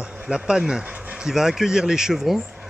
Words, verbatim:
La panne qui va accueillir les chevrons